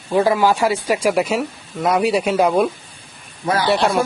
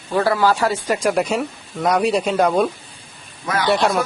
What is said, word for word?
গরুটার মাথার স্ট্রাকচার দেখেন, নাভি দেখেন ডাবল, দেখার মতো।